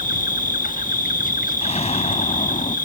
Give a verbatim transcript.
(no speech)